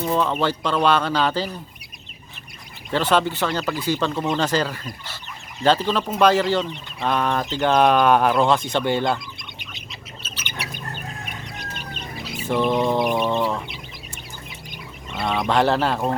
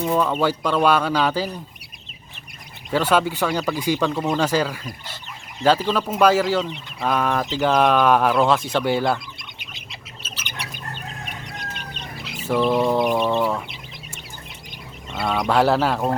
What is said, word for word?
white parawakan natin. Pero sabi ko sa kanya, pag-isipan ko muna sir. Dati ko na pong buyer yun, uh, tiga Rojas Isabela. So uh, bahala na kung